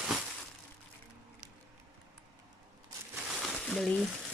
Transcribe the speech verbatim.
beli